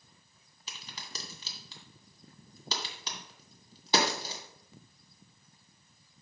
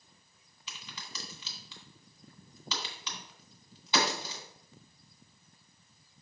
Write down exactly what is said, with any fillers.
(no speech)